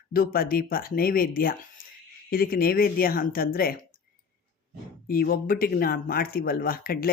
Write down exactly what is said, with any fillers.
ಧೂಪ ದೀಪ ನೈವೇದ್ಯ. ಇದಕ್ಕೆ ನೈವೇದ್ಯ ಅಂತಂದರೆ ಈ ಒಬ್ಬಟ್ಟಿಗೆ ನಾವು ಮಾಡ್ತೀವಲ್ವ, ಕಡಲೆ